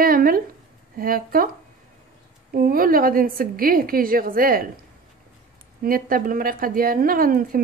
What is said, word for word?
كامل هكا، وهو اللي غادي نسقيه كيجي غزال. نيطه بالمريقه ديالنا غنكمل